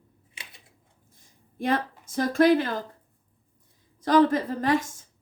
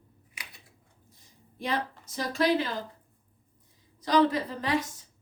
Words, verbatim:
Yep, so clean it up. It's all a bit of a mess.